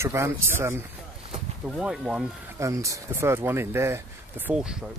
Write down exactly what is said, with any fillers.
Trabants, um, the white one and the third one in there, the four stroke.